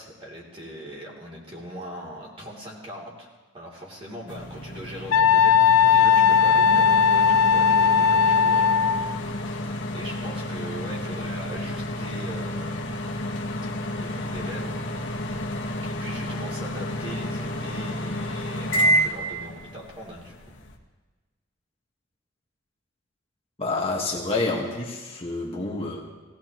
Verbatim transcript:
elle était, on était au moins trente-cinq quarante. Alors forcément, ben, quand tu dois gérer autant d'élèves, déjà tu peux pas aller comme et je pense que ouais, il faudrait ajuster euh, les élèves qui puissent justement s'adapter, les aider et après leur donner envie d'apprendre. Hein. Bah, c'est vrai, en plus, euh, bon, euh,